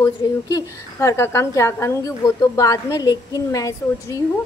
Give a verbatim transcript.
सोच रही हूँ कि घर का काम क्या करूँगी वो तो बाद में, लेकिन मैं सोच रही हूँ